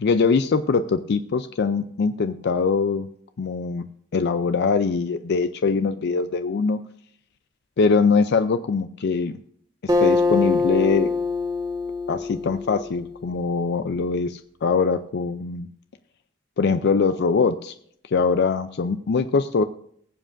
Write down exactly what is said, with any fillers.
Porque yo he visto prototipos que han intentado como elaborar y de hecho hay unos videos de uno, pero no es algo como que esté disponible así tan fácil como lo es ahora con, por ejemplo, los robots, que ahora son muy costosos